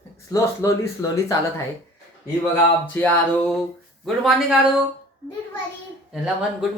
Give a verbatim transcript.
Slow slowly slowly चालत आहे. ही बघा आमची आरू. गुड मॉर्निंग आरू. Good morning. याला मन गुड